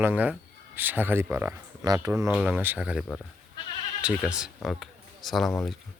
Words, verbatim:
নলডাঙ্গা শাঁখারীপাড়া, নাটোর নলডাঙ্গা শাঁখারীপাড়া। ঠিক আছে, ওকে, সালাম আলাইকুম।